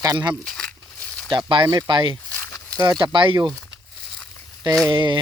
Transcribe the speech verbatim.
กันครับจะไปไม่ไปก็จะไปอยู่แต่